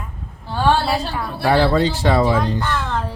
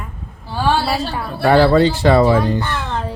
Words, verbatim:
કાલે પરીક્ષા આવવાની.